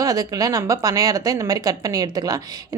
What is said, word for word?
அதுக்குள்ள நம்ம பணியாரத்தை இந்த மாதிரி கட் பண்ணி எடுத்துக்கலாம்.